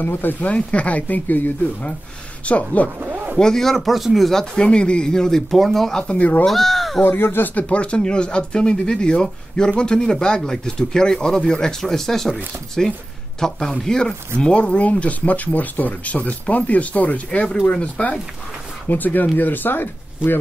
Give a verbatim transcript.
what I think? I think you, you do, huh? So, look, whether you're a person who's out filming the, you know, the porno out on the road, or you're just the person, you know, who's out filming the video, you're going to need a bag like this to carry all of your extra accessories. See? Top bound here, more room, just much more storage. So there's plenty of storage everywhere in this bag. Once again, on the other side, we have